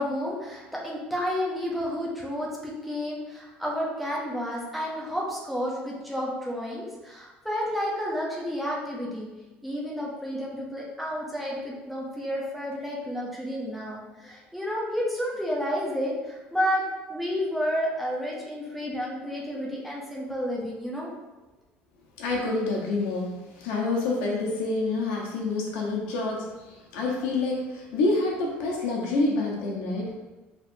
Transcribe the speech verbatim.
home, the entire neighborhood roads became our canvas, and hopscotch with chalk drawings felt like a luxury activity. Even the freedom to play outside with no fear felt like luxury now. You know, kids don't realize it, but we were uh, rich in freedom, creativity, and simple living, you know. I couldn't agree more. I also felt the same, you know, I've seen those colored charts. I feel like we had the best luxury back then, right?